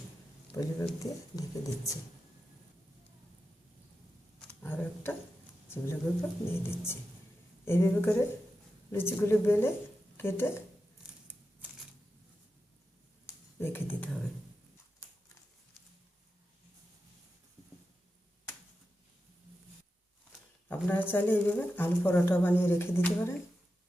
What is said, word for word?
Polybag দিয়ে ঢেকে দিচ্ছি। আরও একটা চিবড়া পেঁপে দিয়ে দিচ্ছি। এইভাবে করে লুচিগুলি বেলে কেটে রেখে দিতে হবে। আপনারা চাইলে এইভাবে আলু পরোটা বানিয়ে রেখে দিতে পারেন।